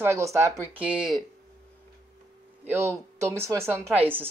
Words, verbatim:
vai gostar, porque eu tô me esforçando pra isso.